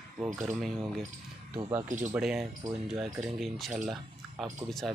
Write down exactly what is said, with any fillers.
वो घरों में ही होंगे। तो बाकी जो बड़े हैं वो एंजॉय करेंगे इंशाल्लाह, आपको भी साथ